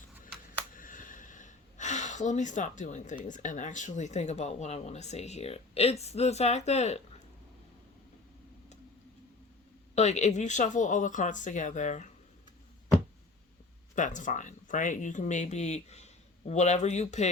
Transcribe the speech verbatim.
let me stop doing things and actually think about what I want to say here. It's the fact that, like, if you shuffle all the cards together, that's fine, right? You can maybe, whatever you pick,